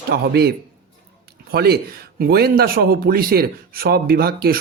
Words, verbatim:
হবে। ফলে গোয়েন্দা সহ পুলিশের সব বিভাগকে